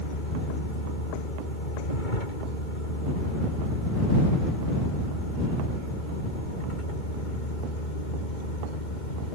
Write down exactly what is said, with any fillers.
(no speech)